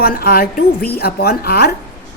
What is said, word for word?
upon R two, V upon R